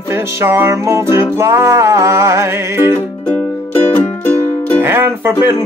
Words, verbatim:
fish are multiplied, and forbidden